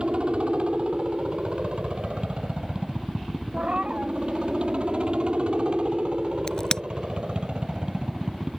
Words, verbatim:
(no speech)